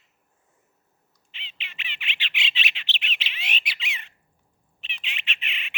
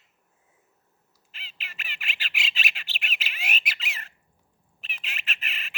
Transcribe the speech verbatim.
(no speech)